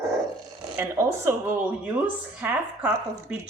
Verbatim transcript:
And also we will use half cup of beet